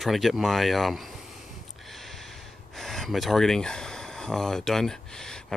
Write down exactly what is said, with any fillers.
trying to get my um, my targeting uh, done.